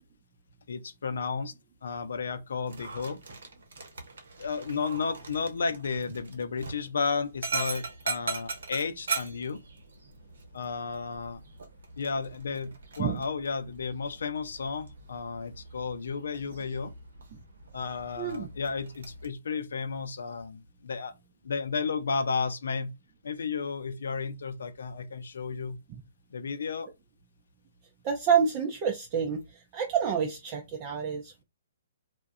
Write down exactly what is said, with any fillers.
It's pronounced uh, barea called the Hope. Uh, not not not like the, the, the British band. It's not uh, H and U. Uh, yeah, the, the well, oh yeah, the, the most famous song. Uh, it's called Juve Juve Yo. Uh, Hmm. yeah, it, it's it's pretty famous. Uh, they uh, they they look badass. Maybe maybe you if you are interested, I can I can show you the video. That sounds interesting. I can always check it out as